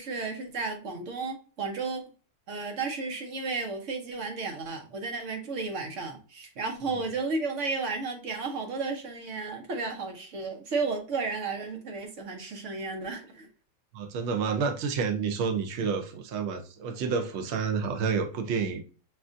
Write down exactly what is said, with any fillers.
是是在广东广州，呃，当时是因为我飞机晚点了，我在那边住了一晚上，然后我就利用那一晚上点了好多的生腌，特别好吃，所以我个人来说是特别喜欢吃生腌的。哦，真的吗？那之前你说你去了釜山嘛？我记得釜山好像有部电影